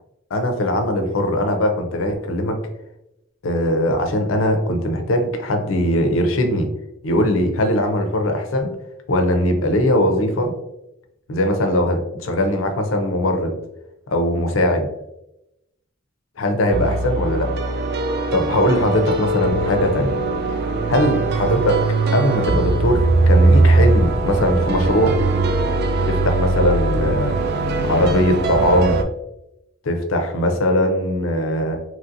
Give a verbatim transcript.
انا في العمل الحر انا بقى كنت جاي اكلمك، آه، عشان انا كنت محتاج حد ي- يرشدني، يقول لي هل العمل الحر احسن ولا ان يبقى ليا وظيفة، زي مثلا لو هتشغلني معاك مثلا ممرض او مساعد، هل ده هيبقى احسن ولا لا؟ طب هقول لحضرتك مثلا حاجة تانية. هل حضرتك قبل ما تبقى دكتور كان ليك حلم مثلا في مشروع، تفتح مثلا آه، عربية طعام، تفتح مثلا آه،